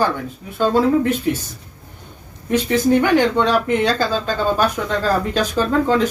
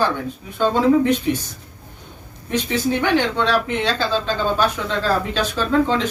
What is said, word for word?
পারবেন সর্বনিম্ন বিশ পিস বিশ পিস নেবেন। এরপরে আপনি এক হাজার টাকা বা পাঁচশো টাকা বিকাশ করবেন।